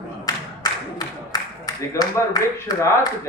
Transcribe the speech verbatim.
दिगंबर वृक्ष रात